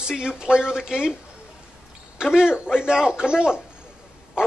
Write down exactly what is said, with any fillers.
See you, player of the game. Come here right now. Come on.